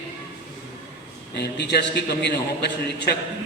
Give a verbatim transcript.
teachers की कमी न हो, शिक्षक